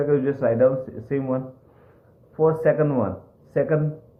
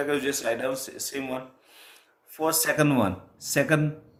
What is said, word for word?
You just write down same one. For second one, second